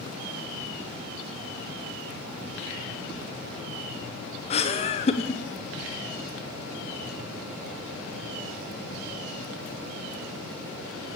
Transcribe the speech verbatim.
(no speech)